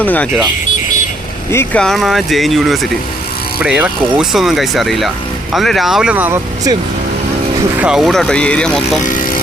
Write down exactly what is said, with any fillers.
ഒന്ന് കാണിച്ചതാ. ഈ കാണാൻ ജെയിൻ യൂണിവേഴ്സിറ്റി. ഇവിടെ ഏതാ കോഴ്സൊന്നും കഴിച്ചറിയില്ല. അതിന് രാവിലെ നിറച്ച് ക്രൗഡ് കേട്ടോ ഈ ഏരിയ മൊത്തം.